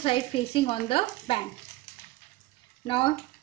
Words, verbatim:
side facing on the band. Now